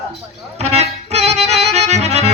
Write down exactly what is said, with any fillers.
(no speech)